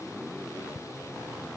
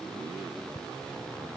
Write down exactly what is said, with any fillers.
(no speech)